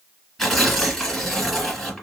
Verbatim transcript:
(no speech)